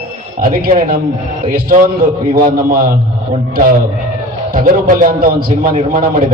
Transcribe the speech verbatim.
ಅದಕ್ಕೆ ನಮ್ಮ ಎಷ್ಟೊಂದು ಈಗ ನಮ್ಮ ಒಂದು ಟಗರು ಪಲ್ಯ ಅಂತ ಒಂದು ಸಿನಿಮಾ ನಿರ್ಮಾಣ ಮಾಡಿದ್ದಾರೆ.